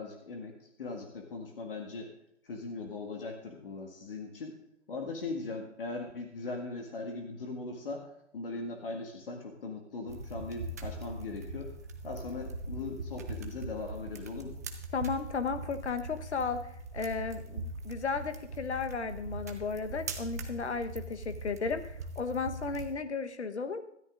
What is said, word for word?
Birazcık emek, birazcık da konuşma bence çözüm yolu olacaktır burada sizin için. Bu arada şey diyeceğim, eğer bir düzenleme vs. gibi bir durum olursa bunu da benimle paylaşırsan çok da mutlu olurum. Şu an benim kaçmam gerekiyor. Daha sonra bu sohbetimize devam ederiz, olur mu? Tamam tamam Furkan, çok sağ ol. Ee, güzel de fikirler verdin bana bu arada. Onun için de ayrıca teşekkür ederim. O zaman sonra yine görüşürüz, olur mu?